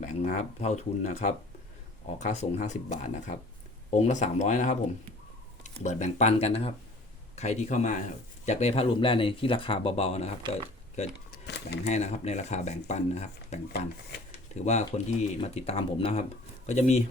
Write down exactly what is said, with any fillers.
แบ่งนะครับเท่าทุนนะครับออกค่าส่งห้าสิบบาทนะครับองค์ละสามร้อยนะครับผมเปิดแบ่งปันกันนะครับใครที่เข้ามาครับอยากได้พระรวมแร่ในที่ราคาเบาๆนะครับก็ก็แบ่งให้นะครับในราคาแบ่งปันนะครับแบ่งปันถือว่าคนที่มาติดตามผมนะครับก็จะมี